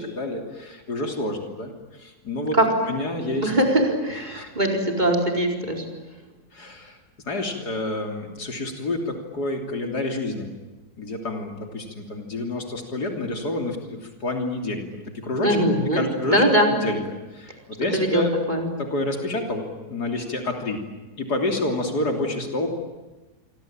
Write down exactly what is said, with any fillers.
и так далее, и уже сложно, да. Но вот Как у меня есть, в этой ситуации действуешь? знаешь, э, существует такой календарь жизни, где там, допустим, там девяносто-сто лет нарисованы в, в плане недель. Там такие кружочки, Мгм, и каждый мгм. кружочек это Да-да-да. неделька. Вот я Что-то видела себе такое. такой распечатал на листе а три и повесил на свой рабочий стол.